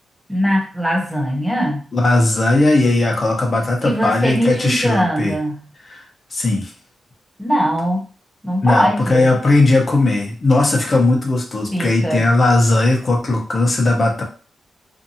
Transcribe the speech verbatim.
Na lasanha? Lasanha e aí ela coloca batata E palha você e me ketchup. julgando? Sim. Não, não Não, porque aí eu pode. aprendi a comer. Nossa, fica muito gostoso, porque aí tem Fica. a lasanha com a crocância da batata.